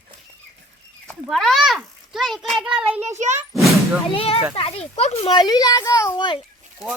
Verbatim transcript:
બરા તો એકલા એકલા લઈ લેશો અલે તારી કોક મળ્યું લાગે ઓય